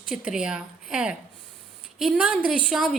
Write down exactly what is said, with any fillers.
ਚਿਤਰਿਆ ਹੈ। ਇਨ੍ਹਾਂ ਦ੍ਰਿਸ਼ਾਂ